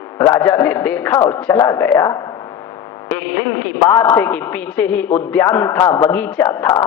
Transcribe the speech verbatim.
राजा ने देखा और चला गया। एक दिन की बात है कि पीछे ही उद्यान था, बगीचा था।